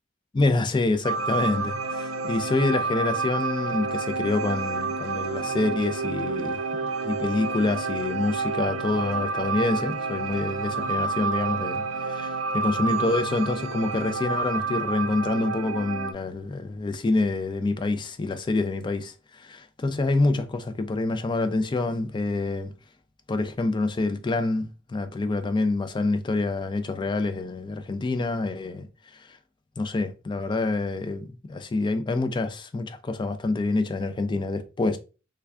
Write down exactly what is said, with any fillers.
Mira, sí, exactamente. Y soy de la generación que se crió con, con las series y, y películas y música, todo estadounidense. Soy muy de, de esa generación, digamos, de, de consumir todo eso. Entonces, como que recién ahora me estoy reencontrando un poco con la- el, el cine de, de mi país y las series de mi país. Entonces, hay muchas cosas que por ahí me han llamado la atención. Eh, por ejemplo, no sé, El Clan, una película también basada en una historia en hechos reales de, de Argentina. Eh, no sé, la verdad, eh, así hay, hay muchas, muchas cosas bastante bien hechas en Argentina. Después,